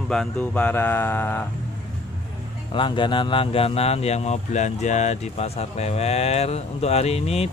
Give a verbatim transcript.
Membantu para langganan-langganan yang mau belanja di Pasar Klewer. Untuk hari ini